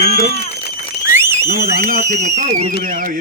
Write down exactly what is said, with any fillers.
என்றும் நமது அதிமுக உறுதுணையாக